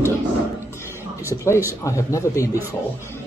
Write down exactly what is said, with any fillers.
It's a place I have never been before.